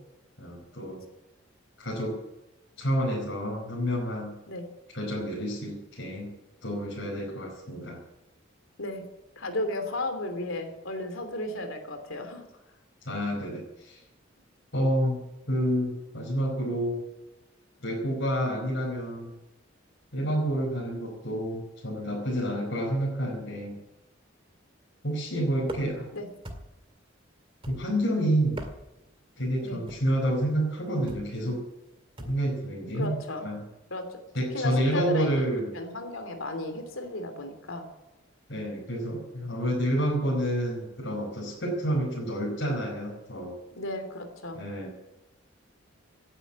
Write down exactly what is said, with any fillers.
어, 또 가족 차원에서 현명한 네. 결정 내릴 수 있게 도움을 줘야 될 것 같습니다. 네, 가족의 화합을 위해 얼른 서두르셔야 될 것 같아요. 아, 네. 어, 그 마지막으로 뇌고가 아니라면 일반고를 가는 것도 저는 나쁘진 않을 거라 생각하는데 혹시 뭐 이렇게 네. 환경이 되게 좀 중요하다고 생각하거든요. 계속 생각이 드는 게. 그렇죠. 아, 그렇죠. 저는 일반고를 환경에 많이 휩쓸리다 보니까. 네, 그래서 아무래도 일반고는 그런 어떤 스펙트럼이 좀 넓잖아요. 더. 네, 그렇죠. 네.